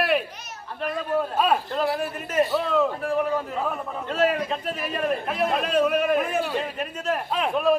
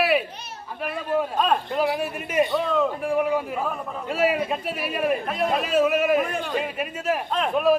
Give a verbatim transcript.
அந்த போகுது தின்னுட்டு அந்த உலகம் வந்து இல்லை கட்டது கையாளது உலகம் தெரிஞ்சது சொல்ல